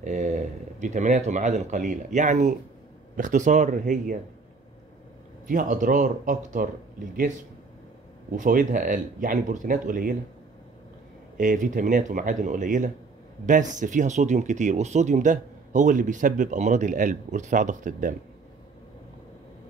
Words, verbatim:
فيتامينات ومعادن قليلة. يعني باختصار هي فيها أضرار أكتر للجسم وفوائدها أقل. يعني بروتينات قليلة، فيتامينات ومعادن قليلة، بس فيها صوديوم كتير، والصوديوم ده هو اللي بيسبب أمراض القلب وارتفاع ضغط الدم.